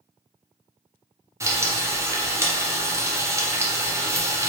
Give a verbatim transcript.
(no speech)